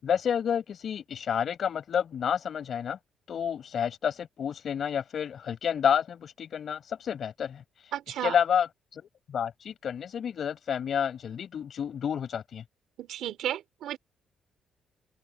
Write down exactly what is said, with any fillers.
वैसे अगर किसी इशारे का मतलब ना समझ आए ना, तो सहजता से पूछ लेना या फिर हल्के अंदाज में पुष्टि करना सबसे बेहतर है। इसके अच्छा, अलावा बातचीत करने से भी गलत फहमियाँ जल्दी दू, जू- दूर हो जाती हैं। ठीक है। मुझे